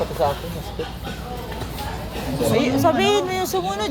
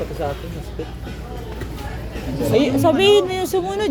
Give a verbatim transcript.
Sa akin, sabihin mo yung sumunod